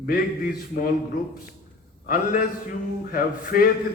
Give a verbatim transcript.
make these small groups unless you have faith in